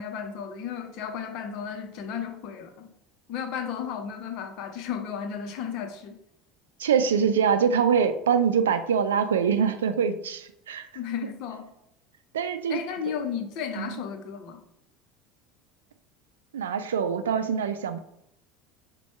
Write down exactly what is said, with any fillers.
要伴奏的，因为只要关掉伴奏，那就整段就毁了。没有伴奏的话，我没有办法把这首歌完整的唱下去。确实是这样，就它会帮你就把调拉回原来的位置。没错。但是这哎，那你有你最拿手的歌吗？拿手，我到现在就想